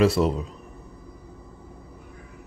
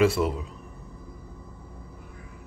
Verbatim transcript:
It's over.